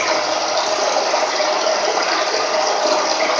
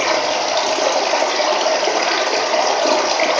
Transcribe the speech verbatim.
(no speech)